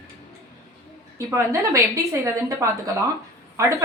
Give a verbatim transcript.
இப்போ வந்து நம்ம எப்படி செய்கிறதுன்ட்டு பார்த்துக்கலாம். அடுப்பு